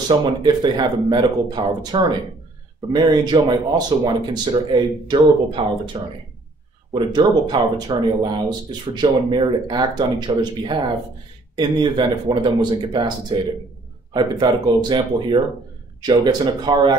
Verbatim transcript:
someone if they have a medical power of attorney. But Mary and Joe might also want to consider a durable power of attorney. What a durable power of attorney allows is for Joe and Mary to act on each other's behalf in the event if one of them was incapacitated. Hypothetical example here, Joe gets in a car accident